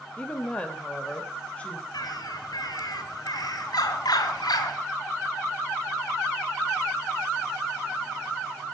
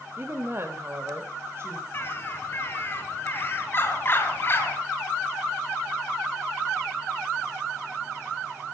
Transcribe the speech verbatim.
Even then, however, she...